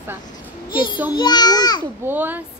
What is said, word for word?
que são muito boas